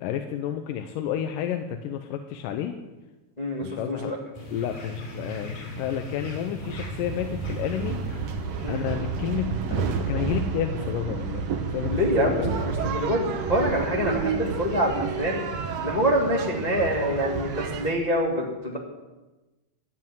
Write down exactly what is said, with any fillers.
عرفت ان هو ممكن يحصل له اي حاجه، انت اكيد ما اتفرجتش عليه، امم مش مش عايز مش احرق. لا مش مش هحرق لك يعني. المهم في شخصيه ماتت في الانمي، انا من كلمه كان هيجيلي اكتئاب بسببها والله. ليه يا عم؟ مش مش دلوقتي بقول لك على حاجه، انا بحب الفرجه على الافلام لمجرد ماشي ان هي يعني تسليه وبت